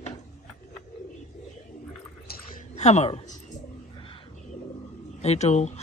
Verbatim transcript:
hammer. এইটো